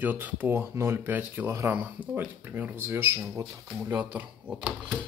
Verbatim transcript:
идет по ноль целых пять килограмма. Давайте, к примеру, взвешиваем вот аккумулятор от